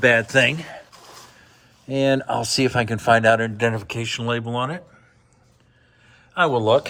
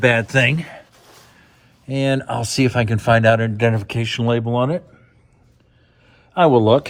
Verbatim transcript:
bad thing. And I'll see if I can find out an identification label on it. I will look.